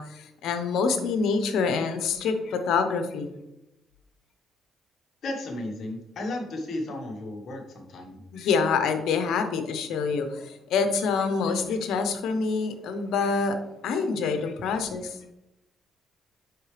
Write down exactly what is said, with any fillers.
and mostly nature and street photography. That's amazing. I'd love to see some of your work sometime. Yeah, I'd be happy to show you. It's uh, mostly just for me, um, but I enjoy the process.